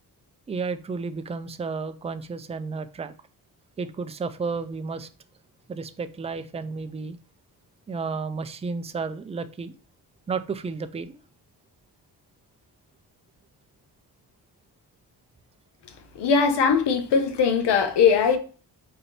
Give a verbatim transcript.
A I truly becomes uh, conscious and uh, trapped. It could suffer. We must respect life, and maybe uh, machines are lucky not to feel the pain. Yeah, some people think uh, A I